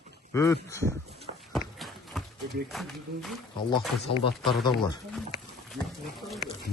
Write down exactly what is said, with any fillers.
Өт. Аллахтың солдаттары да бұлар.